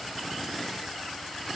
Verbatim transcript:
(no speech)